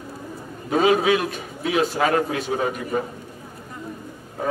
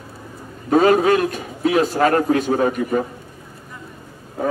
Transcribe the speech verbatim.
The world will be a sadder place without you, bro.